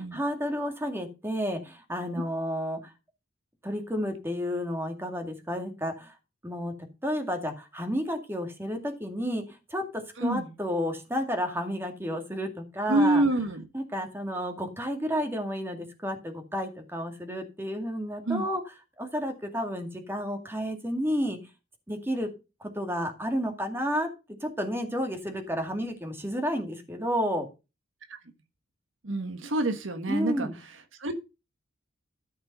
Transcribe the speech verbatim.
ハードルを下げて、あうん。の、取り組むっていうのはいかがですか？なんか、もう例えばじゃ、歯磨きをしてる時に、ちょっとスクワッうん。トをしながら歯磨きをするとうか、ーん。なんかそのごかいぐらいでもいいので、スクワットごかいとかをするっていう風だうん。と、おそらく多分時間を変えずに、できることがあるのかなって、ちょっとね、上下するから歯磨きもしづらいんですけど。はい。うん、そうですよね。なんか、うん。それ